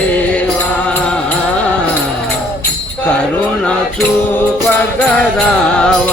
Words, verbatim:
దేవా కరుణ చూపగరావా